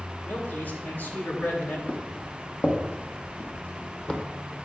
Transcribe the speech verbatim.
milk yeast and sweeter bread than ever.